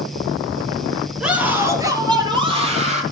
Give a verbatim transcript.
Oh, God!